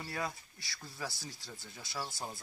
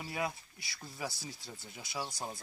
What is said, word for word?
iş qüvvəsini itirəcək, aşağı salacaq.